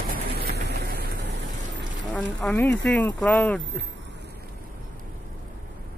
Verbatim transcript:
An amazing cloud.